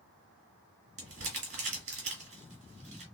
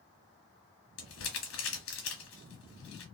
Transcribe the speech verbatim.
(no speech)